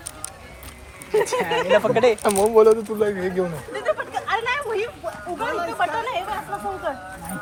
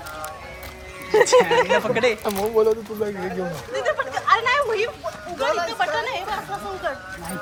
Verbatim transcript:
हिला पकडे मग बोलवतो तुला घेऊन. अरे नाही उघड, इथं बटन आहे, असं असं उघड.